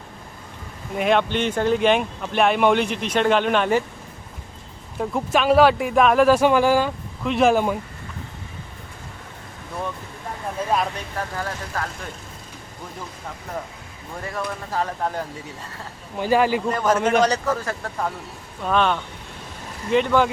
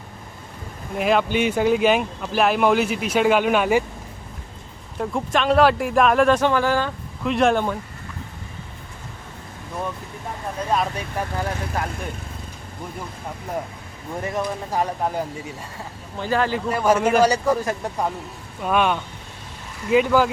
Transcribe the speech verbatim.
आणि हे आपली सगळी गँग आपल्या आई माऊलीची टी शर्ट घालून आलेत. तर खूप चांगलं वाटतं इथं आलं, तसं मला ना खुश झालं मन. हो किती तास झालं रे, अर्धा एक तास झाला तर चालतोय. गोजो आपलं गोरेगाववरनं चालत आलं अंधेरीला. मजा आली खूप. करू शकतात चालून. हां गेट बघ.